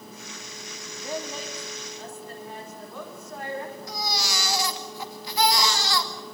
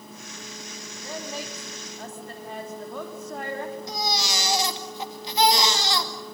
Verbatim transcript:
Then makes us that has the vote, so I reckon.